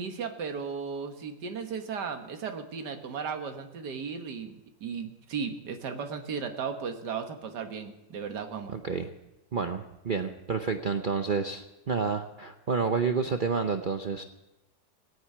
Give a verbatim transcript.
inicia, pero si tienes esa, esa rutina de tomar aguas antes de ir y, y sí, estar bastante hidratado, pues la vas a pasar bien, de verdad, Juanma. Ok, bueno, bien, perfecto, entonces, nada. Bueno, cualquier cosa te mando entonces.